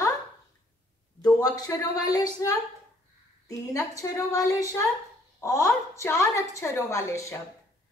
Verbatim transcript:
दो अक्षरों वाले शब्द, तीन अक्षरों वाले शब्द और चार अक्षरों वाले शब्द।